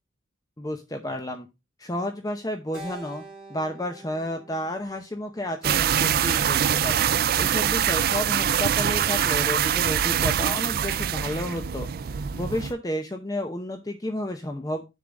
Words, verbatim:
বুঝতে পারলাম। সহজ ভাষায় বোঝানো, বারবার সহায়তা আর হাসিমুখে আচরণ সত্যিই উপকার। এসব বিষয় সব হাসপাতালেই থাকলে রোগীদের অভিজ্ঞতা অনেক বেশি ভালো হতো। ভবিষ্যতে এসব নিয়ে উন্নতি কিভাবে সম্ভব?